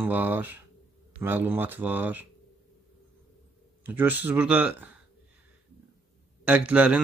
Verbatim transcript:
var, məlumat var. Görürsünüz burada əqdlərin